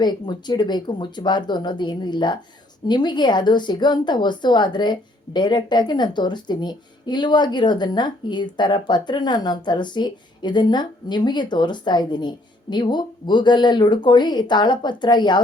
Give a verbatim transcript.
ಬೇಕು, ಮುಚ್ಚಿಡಬೇಕು, ಮುಚ್ಚಬಾರ್ದು ಅನ್ನೋದು ಏನೂ ಇಲ್ಲ. ನಿಮಗೆ ಅದು ಸಿಗೋವಂಥ ವಸ್ತು ಆದರೆ ಡೈರೆಕ್ಟಾಗಿ ನಾನು ತೋರಿಸ್ತೀನಿ. ಇಲ್ಲವಾಗಿರೋದನ್ನು ಈ ಥರ ಪತ್ರನ ನಾನು ತರಿಸಿ ಇದನ್ನು ನಿಮಗೆ ತೋರಿಸ್ತಾ ಇದ್ದೀನಿ. ನೀವು ಗೂಗಲಲ್ಲಿ ಹುಡ್ಕೊಳ್ಳಿ ತಾಳಪತ್ರ ಯಾವ